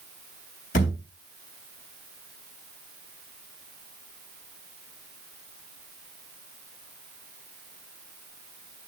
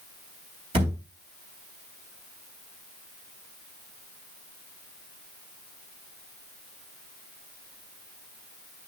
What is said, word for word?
(no speech)